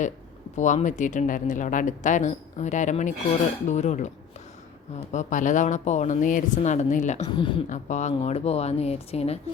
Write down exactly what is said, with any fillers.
പോകാൻ പറ്റിയിട്ടുണ്ടായിരുന്നില്ല. അവിടെ അടുത്താണ്, ഒരു അരമണിക്കൂർ ദൂരമുള്ളൂ. അപ്പോൾ പലതവണ പോകണമെന്ന് വിചാരിച്ച് നടന്നില്ല. അപ്പോൾ അങ്ങോട്ട് പോകാമെന്ന് വിചാരിച്ചിങ്ങനെ